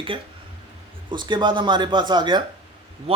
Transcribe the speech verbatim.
ठीक है। उसके बाद हमारे पास आ गया